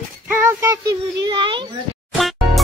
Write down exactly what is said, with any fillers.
顔貸してくれない？